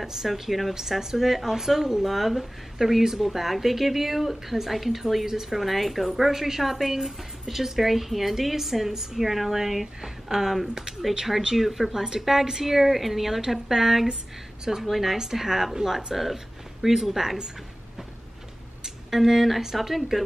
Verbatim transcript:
That's so cute. I'm obsessed with it. Also love the reusable bag they give you because I can totally use this for when I go grocery shopping. It's just very handy since here in L A um, they charge you for plastic bags here and any other type of bags. So it's really nice to have lots of reusable bags. And then I stopped in Goodwill